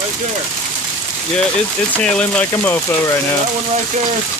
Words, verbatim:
Right there. Yeah, it's, it's hailing like a mofo right now. That one right there.